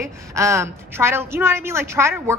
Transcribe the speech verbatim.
Um, try to, you know what I mean? Like try to work